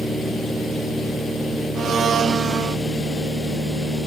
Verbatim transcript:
(no speech)